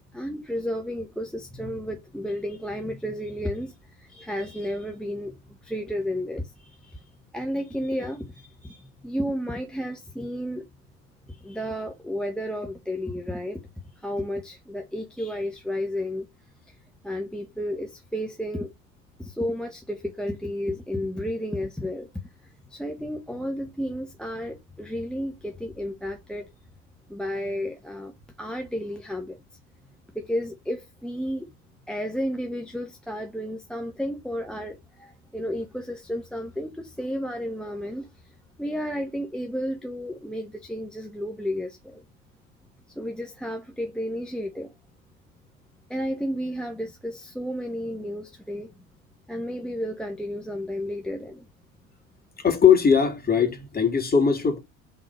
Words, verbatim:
And preserving ecosystem with building climate resilience has never been greater than this. And like India, you might have seen the weather of Delhi, right? How much the A Q I is rising and people is facing so much difficulties in breathing as well. So I think all the things are really getting impacted by uh, our daily habits, because if we as an individual start doing something for our you know ecosystem, something to save our environment, we are, I think, able to make the changes globally as well. So we just have to take the initiative. And I think we have discussed so many news today, and maybe we'll continue sometime later then. Of course, yeah, right. Thank you so much for